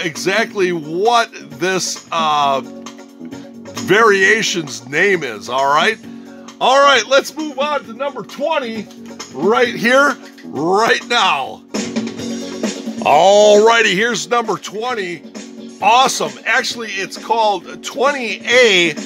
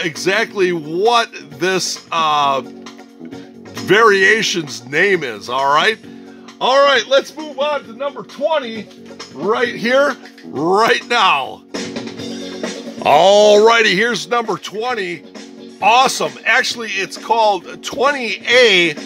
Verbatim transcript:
exactly what this uh, variation's name is, all right? All right, let's move on to number twenty right here, right now. All righty, here's number twenty. Awesome. Actually, it's called twenty A